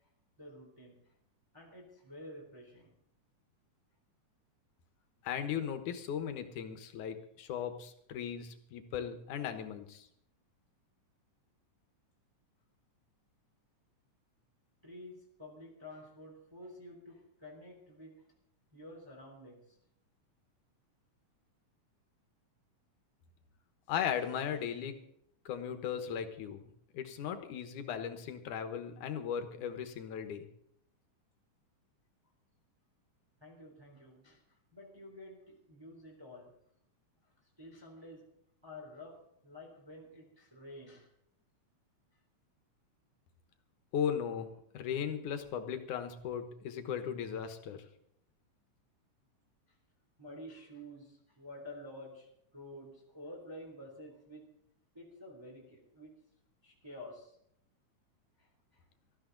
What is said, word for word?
the routine, and it's very refreshing. And you notice so many things like shops, trees, people, and animals. Trees, public transport force you to connect with your surroundings. I admire daily commuters like you. It's not easy balancing travel and work every single day. Thank you, thank you. But you get use it all. Still, some days are rough, like when it's rain. Oh no, rain plus public transport is equal to disaster. Muddy shoes, waterlogged roads, overflowing buses with it's a very cha- it's chaos.